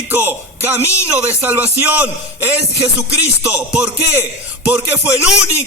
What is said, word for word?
camino de salvación es Jesucristo. ¿Por qué? Porque fue el único